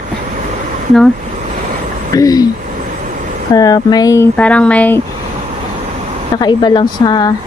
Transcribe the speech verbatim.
no? uh, may parang may kakaiba lang sa